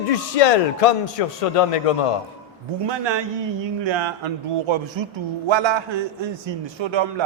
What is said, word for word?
Du ciel comme sur Sodome et Gomorrhe.